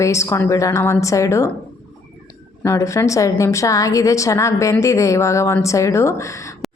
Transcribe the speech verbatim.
ಬೇಯಿಸ್ಕೊಂಡು ಬಿಡೋಣ ಒಂದು ಸೈಡು. ನೋಡಿ ಫ್ರೆಂಡ್ಸ್, ಎರಡು ನಿಮಿಷ ಆಗಿದೆ, ಚೆನ್ನಾಗಿ ಬೆಂದಿದೆ ಇವಾಗ ಒಂದು ಸೈಡು.